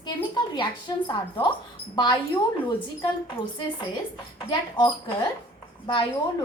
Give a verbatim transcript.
Chemical reactions are the biological processes that occur biological